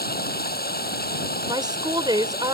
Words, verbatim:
My school days are